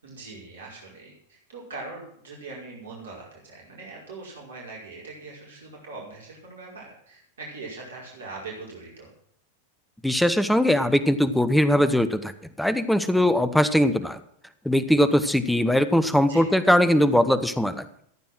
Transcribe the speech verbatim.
জি, আসলেই। তো কারোর যদি আমি মন গলাতে চাই, মানে এত সময় লাগে, এটা কি আসলে শুধুমাত্র অভ্যাসের কোনো ব্যাপার? নাকি এর সাথে আসলে আবেগও জড়িত? বিশ্বাসের সঙ্গে আবেগ কিন্তু গভীরভাবে জড়িত থাকে, তাই দেখবেন শুধু অভ্যাসটা কিন্তু নয়। তো ব্যক্তিগত স্মৃতি বা এরকম জি। সম্পর্কের কারণে কিন্তু বদলাতে সময় লাগে।